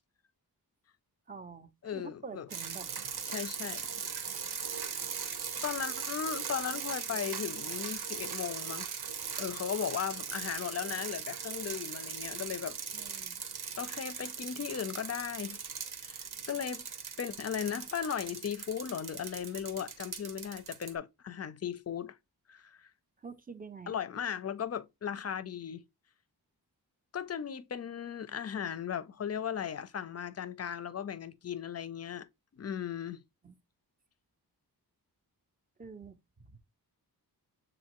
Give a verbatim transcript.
อ๋อ เออ คือเขาเปิแดบบ ถึงแบบ ใช่ ๆ ตอนนั้น ตอนนั้นพลอยไปถึง สิบเอ็ด โมงมั้ง เออ เขาก็บอกว่าแบบอาหารหมดแล้วนะ เหลือแต่เครื่องดื่ม อะไรเงี้ย ก็เลยแบบ อืม โอเค ไปกินที่อื่นก็ได้ ก็เลยเป็นอะไรนะ ป้าหน่อยซีฟู้ดเหรอ หรืออะไรไม่รู้อะจำชื่อไม่ได้ แต่เป็นแบบอาหารซีฟู้ด เขาคิดยังไงออะ? ร่อยมาก แล้วก็แบบราคาดี ก็จะมีเป็นอาหารแบบ เขาเรียกว่าอะไรอะ สั่งมาจานกลาง แล้วก็แบ่งกันกิน อะไรเงี้ย อืม อืม